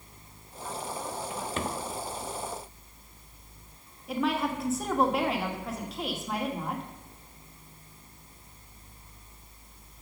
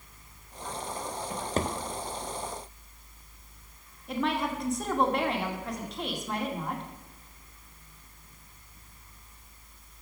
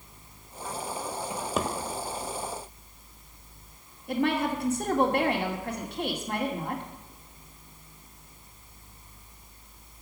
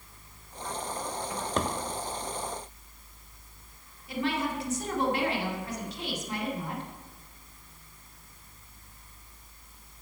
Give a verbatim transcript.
It might have a considerable bearing on the present case, might it not?